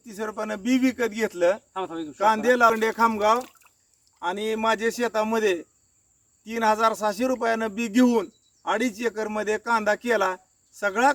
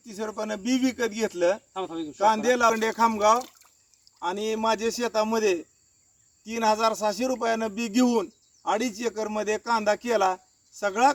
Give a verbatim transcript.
तीस रुपयानं बी विकत घेतलं कांदे लावंडे खामगाव आणि माझ्या शेतामध्ये तीन हजार सहाशे रुपयानं बी घेऊन अडीच एकर मध्ये कांदा केला. सगळा